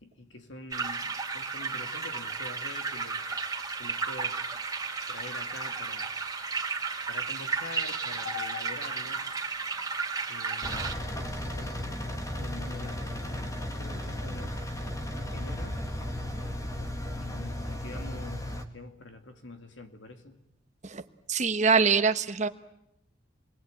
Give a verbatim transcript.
y que son, son interesantes, que los puedas ver, que los, que los puedas traer acá para, para conversar, para reelaborarlos. Eh, Quedamos para la próxima sesión, ¿te parece? Sí, dale, gracias.